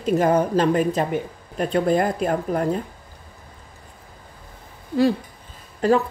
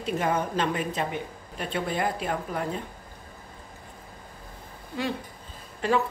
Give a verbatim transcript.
tinggal nambahin cabai. Kita coba ya tiampelanya. Hmm, enak.